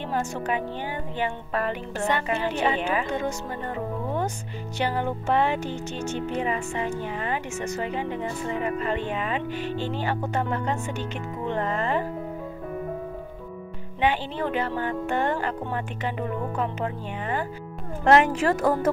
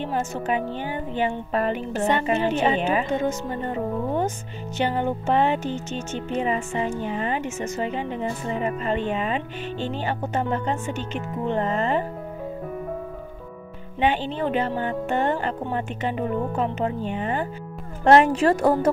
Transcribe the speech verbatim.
Masukannya yang paling belakang sambil aja diaduk ya. Terus menerus, jangan lupa dicicipi rasanya, disesuaikan dengan selera kalian. Ini aku tambahkan sedikit gula. Nah, ini udah mateng, aku matikan dulu kompornya. Lanjut untuk